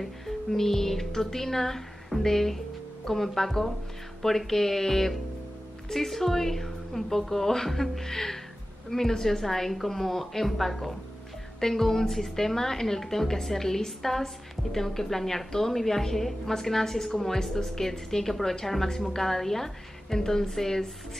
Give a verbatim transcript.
mi rutina de cómo empaco, porque sí soy un poco minuciosa en cómo empaco. Tengo un sistema en el que tengo que hacer listas y tengo que planear todo mi viaje, más que nada si es como estos que se tienen que aprovechar al máximo cada día. Entonces